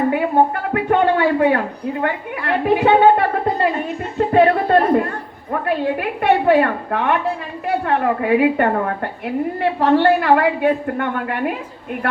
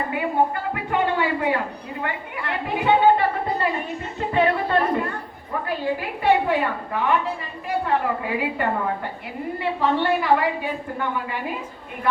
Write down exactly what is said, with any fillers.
మొక్కల పిచ్చోళం అయిపోయాం. ఇది వరకు పిచ్చలో తగ్గుతున్నాయి, ఈ పిచ్చి పెరుగుతుంది. ఒక ఎడిక్ట్ అయిపోయాం. గార్డెన్ అంటే చాలా ఒక ఎడిక్ట్ అనమాట. ఎన్ని పనులైనా అవాయిడ్ చేస్తున్నామా కానీ ఈ